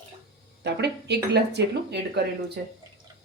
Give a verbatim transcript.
તો આપણે એક ગ્લાસ જેટલું એડ કરેલું છે.